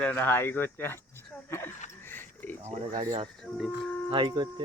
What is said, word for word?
high করতে আমাদের গাড়ি আসছে হাই করতে